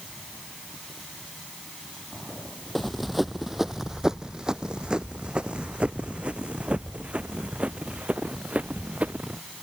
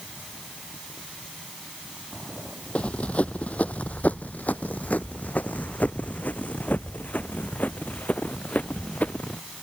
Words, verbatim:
(no speech)